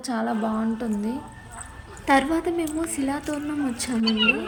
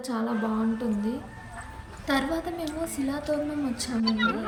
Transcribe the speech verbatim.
చాలా బాగుంటుంది. తర్వాత మేము శిలాతోరణం వచ్చామండి.